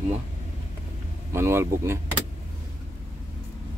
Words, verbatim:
semua manual booknya.